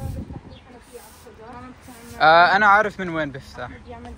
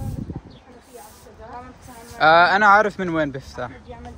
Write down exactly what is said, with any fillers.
آه انا عارف من وين بيفتح.